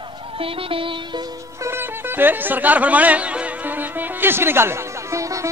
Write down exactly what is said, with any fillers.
ते सरकार फरमाने इसकी निकाल